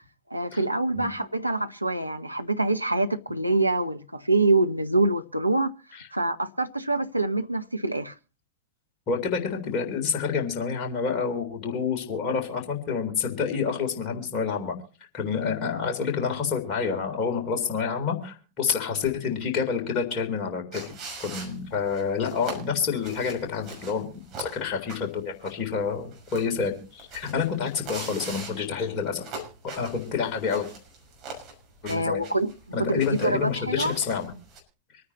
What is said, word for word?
آآ في الأول بقى إمم. حبيت ألعب شوية، يعني حبيت أعيش حياة الكلية والكافيه والنزول والطلوع، فقصّرت شوية بس لمّيت نفسي في الآخر. هو كده، كده بتبقى لسه خارجة من ثانوية عامة بقى ودروس وقرف، عارفة أنتِ لمّا بتصدقي أخلص من هَم الثانوية العامة. كان أ عايز أقول لِك إن أنا حصلت معايا، أنا أول ما خلصت ثانوية عامة بُصّي حسيت إن في جبل كده اتشال من على كتافي. كن فلأ آه، نفس الحاجة اللي كانت عندِك، اللي هو مذاكرة خفيفة، الدنيا خفيفة كويسة يعني. أنا كنت عكسِك بقى خالص، أنا ما كنتش دحّيح للأسف، أنا كنت لعبي أوي من آآ زمان. وكنت أنا كنت تقريبًا، بتجيب تقريبًا ما درجات شدّيتش غير حلوة؟ في ثانوية عامة.